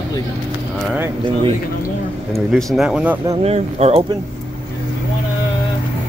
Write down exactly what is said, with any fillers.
All right, then we then we loosen that one up down there, or open.